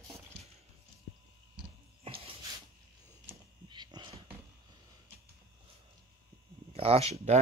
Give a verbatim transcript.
Gosh dang.